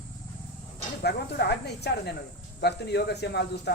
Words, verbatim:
అని భగవంతుడు ఆజ్ఞ ఇచ్చాడు. నేను భక్తుని యోగక్షేమాలు చూస్తా